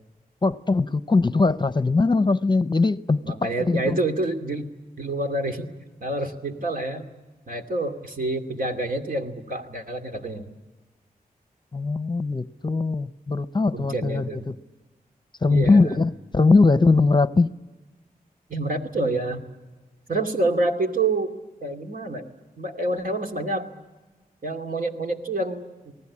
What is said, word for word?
Kok, kok, kok gitu nggak terasa gimana mas maksudnya? Jadi cepat Makanya ya gitu. itu itu di, di luar dari nalar kita lah ya. Nah itu si penjaganya itu yang buka jalannya katanya. Oh gitu. Baru tahu tuh waktu Kuncinya itu. gitu. Serem juga Iya. ya. Serem juga itu Gunung Merapi. Ya Merapi tuh ya. Serem sih kalau Merapi itu kayak gimana? Hewan-hewan masih banyak. Yang monyet-monyet tuh yang